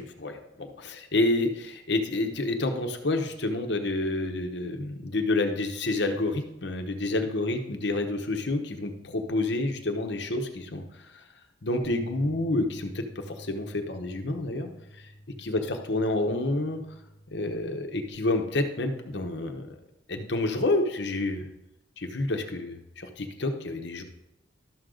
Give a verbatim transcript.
Ouais, bon et et t et tu et tu en penses quoi justement de de de de de de la de ces algorithmes, de des algorithmes des réseaux sociaux qui vont te proposer justement des choses qui sont dans tes goûts, heu, qui sont peut-être pas forcément faits par des humains d'ailleurs et qui va te faire tourner en rond, heu et qui vont peut-être même dans, heu, être dangereux? Parce que j'ai j'ai vu parce que sur TikTok, il y avait des gens